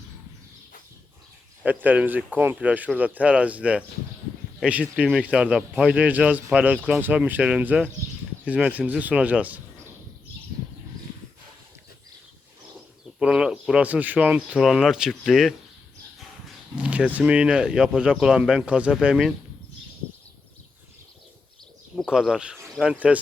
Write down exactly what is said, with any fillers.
Etlerimizi komple şurada terazide eşit bir miktarda paylayacağız. Payladıktan sonra müşterilerimize hizmetimizi sunacağız. Burası şu an Turanlar Çiftliği. Kesimi yine yapacak olan ben, Kasap Emin. Bu kadar. Yani